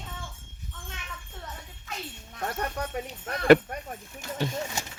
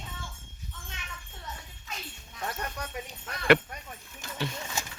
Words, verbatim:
ไปไปไปไปรีบไปไปก่อนจะขึ้นรถ